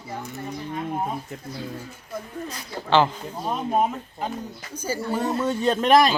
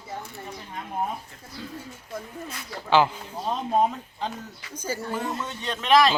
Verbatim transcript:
เอ้าอ๋อหมอมันอันมือมือเหยียดไม่ได้